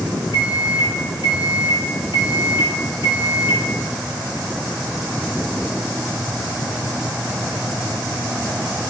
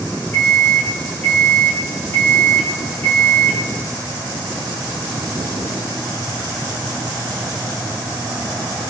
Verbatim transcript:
(no speech)